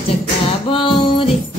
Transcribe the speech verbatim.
Chaka Bowdy.